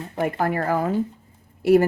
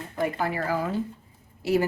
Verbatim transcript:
like on your own, even